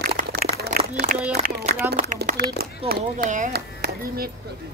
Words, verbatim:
अभी जो ये प्रोग्राम कंप्लीट तो हो गया है, अभी मैं